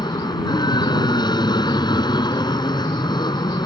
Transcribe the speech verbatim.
(no speech)